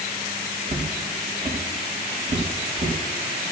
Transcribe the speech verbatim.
(no speech)